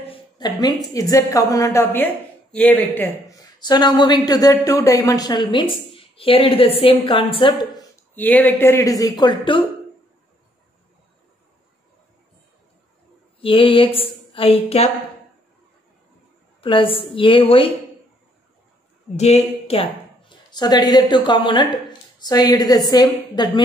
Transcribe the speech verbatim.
That means z component of a A vector. So now moving to the two dimensional means here it is the same concept. A vector it is equal to Axi cap plus Ay j cap. So that is the two component. So it is the same. That means